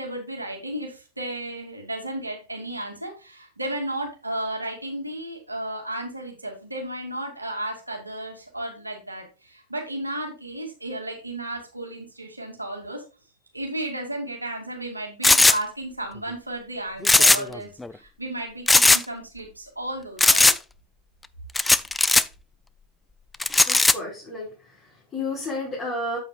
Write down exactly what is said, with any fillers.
they would be writing. If they doesn't get any answer, they were not uh, writing the uh, answer itself. They might not uh, ask others or like that. But in our case, eh, like in our school institutions, all those, if he doesn't get answer, we might be asking someone for the answer, or else we might be giving some slips, all those. Of course, like you said, uh,